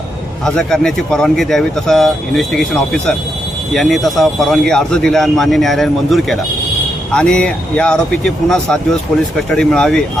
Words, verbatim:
हजर करण्याची परवानगी द्यावी तसा इन्व्हेस्टिगेशन ऑफिसर यांनी तसा परवानगी अर्ज दिला आणि मान्य न्यायालयाने मंजूर केला आणि या आरोपीची पुन्हा सात दिवस पोलीस कस्टडी मिळावी